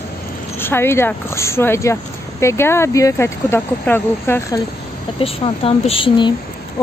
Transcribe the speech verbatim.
خەوی داکە خوشوهەجە بێگا بیوە کاتی کودا کۆ پراگۆکە خەل لە پێش فانتان بشینیم